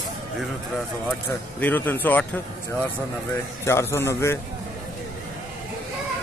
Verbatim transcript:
zero त्रै सौ अठ जीरो तीन सौ अठ चार सौ नब्बे चार सौ नब्बे